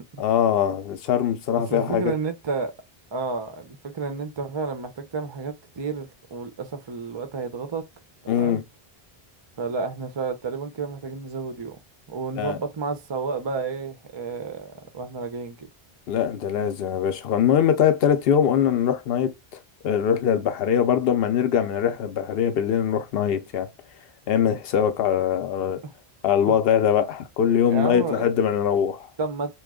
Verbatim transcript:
اه شرم بصراحة بس فيها الفكرة حاجات. ان انت اه الفكرة ان انت فعلا محتاج تعمل حاجات كتير، وللأسف الوقت هيضغطك. تمام. امم. فلا احنا شا- تقريبا كده محتاجين نزود يوم، آه. ونظبط مع السواق بقى ايه اه واحنا راجعين كده. لا ده لازم يا باشا. المهم طيب تالت يوم قلنا نروح نايت الرحلة البحرية، وبرضه اما نرجع من الرحلة البحرية بالليل نروح نايت يعني. اعمل حسابك على على, على الوضع ده بقى، كل يوم يا نايت عم لحد ما نروح. طب ما